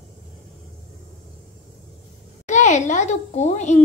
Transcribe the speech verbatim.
ಎಲ್ಲದಕ್ಕೂ